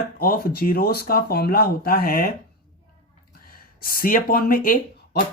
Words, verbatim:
of zeros का formula होता है सी अपॉन में ए और